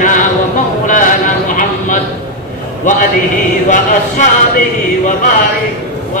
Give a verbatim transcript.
ومولانا محمد وآله وأصحابه وبارك